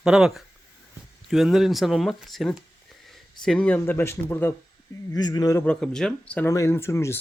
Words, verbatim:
Bana bak. Güvenilir insan olmak. Senin senin yanında ben şimdi burada yüz bin euro bırakabileceğim. Sen ona elini sürmeyeceksin.